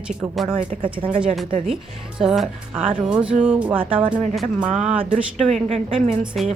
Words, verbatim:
చిక్కుపోవడం అయితే ఖచ్చితంగా జరుగుతుంది. సో ఆ రోజు వాతావరణం ఏంటంటే మా అదృష్టం ఏంటంటే మేము సేఫ్